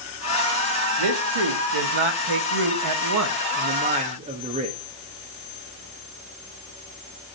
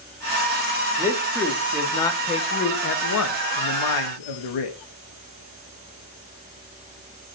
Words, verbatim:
This truth does not take root at once in the mind of the rich.